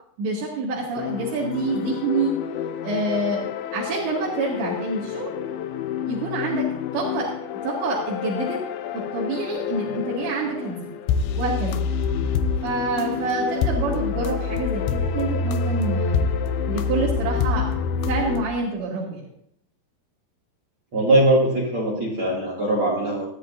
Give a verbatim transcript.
بشكل بقى سواء جسدي، ذهني، آآ عشان لمّا ترجع تاني الشغل يكون عندك طاقة طاقة اتجددت، فالطبيعي إن الإنتاجية عندك هتزيد وهكذا. ف فتقدر برضه تجرّب حاجة زي كده، من وجهة نظري إن لكل استراحة فعل معيّن تجرّبه يعني. والله برضه فكرة لطيفة يعني هاجرّب أعملها برضه.